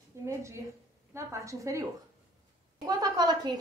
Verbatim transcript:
e medir na parte inferior. Enquanto a cola quente